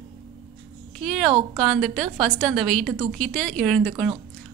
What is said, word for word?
கீழே உட்காந்துட்டு ஃபஸ்ட்டு அந்த வெயிட்டை தூக்கிட்டு எழுந்துக்கணும்.